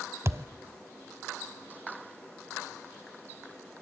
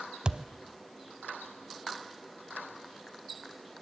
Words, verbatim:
(no speech)